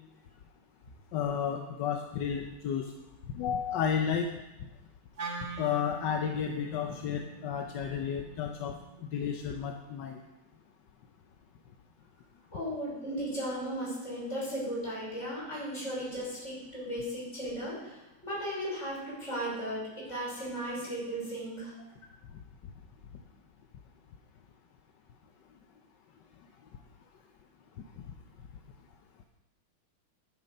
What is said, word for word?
uh, gas grill choose. I like uh, adding a bit of share uh, cheddar, a touch of delicious mud mind. Oh, Dijon mustard. That's a good idea. I usually just stick to basic cheddar, but I will have to try that. It adds a nice little zing.